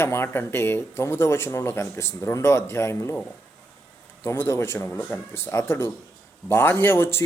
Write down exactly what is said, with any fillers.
మాట అంటే తొమ్మిదవ వచనంలో కనిపిస్తుంది. రెండో అధ్యాయంలో తొమ్మిదవ వచనంలో కనిపిస్తుంది. అతడు భార్య వచ్చి